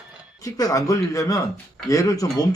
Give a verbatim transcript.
킥백 안 걸리려면 얘를 좀 몸